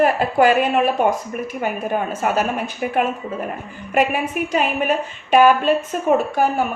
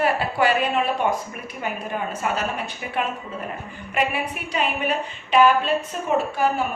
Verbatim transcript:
Acquire ചെയ്യാനുള്ള possibility ഭയങ്കരമാണ്, സാധാരണ മനുഷ്യരെക്കാളും കൂടുതലാണ്. പ്രഗ്നൻസി ടൈമിൽ ടാബ്ലറ്റ്സ് കൊടുക്കാൻ നമുക്ക്